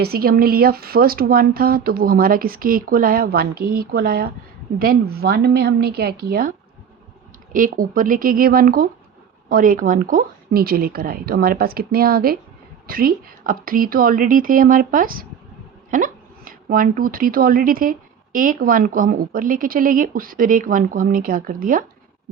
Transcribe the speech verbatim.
जैसे कि हमने लिया फर्स्ट वन था तो वो हमारा किसके इक्वल आया, वन के ही इक्वल आया। देन वन में हमने क्या किया, एक ऊपर लेके गए वन को और एक वन को नीचे लेकर आए, तो हमारे पास कितने आ गए, थ्री। अब थ्री तो ऑलरेडी थे हमारे पास, है ना, वन टू थ्री तो ऑलरेडी थे। एक वन को हम ऊपर लेके चले गए, उस पर एक वन को हमने क्या कर दिया,